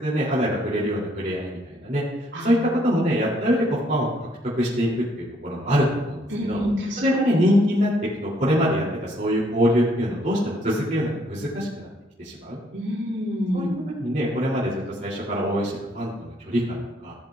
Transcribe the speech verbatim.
でね、花が触れるような触れ合いみたいなね、そういったこともね、やった上でこうファンを獲得していくっていうところもあると思うんですけど、うんうん、確かに。それがね、人気になっていくと、これまでやってたそういう交流っていうのをどうしても続けるのが難しくなってきてしまう。うーそういったん。時にね、これまでずっと最初から応援してたファンとの距離感とか